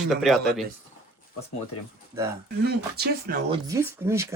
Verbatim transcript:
что прятали. Посмотрим. Да. Ну, честно, вот здесь книжка